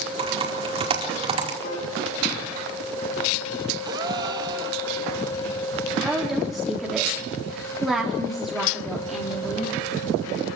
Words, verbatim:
Oh, don't speak of it, laughed Missus Rockerbilt amiably.